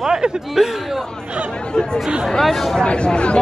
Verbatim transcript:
What? Do you do toothbrush?